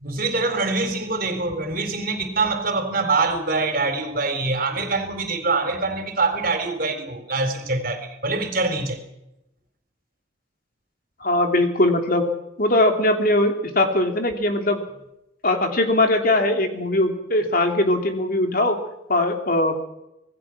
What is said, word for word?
दूसरी तरफ रणवीर सिंह को देखो, रणवीर सिंह ने कितना मतलब अपना बाल उगाए, दाढ़ी उगाई है। आमिर खान को भी देख लो, आमिर खान ने भी काफी दाढ़ी उगाई थी वो लाल सिंह चड्ढा की, भले पिक्चर नहीं चली। हाँ बिल्कुल, मतलब वो तो अपने अपने हिसाब से हो जाते हैं ना कि ये मतलब अ- अक्षय कुमार का क्या है, एक मूवी साल के दो तीन मूवी उठाओ, पा- अ,